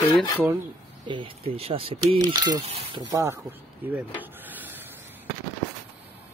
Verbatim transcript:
ir con este, ya cepillos, estropajos y vemos.